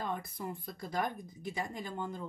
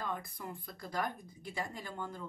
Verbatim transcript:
artı sonsuza kadar giden elemanlar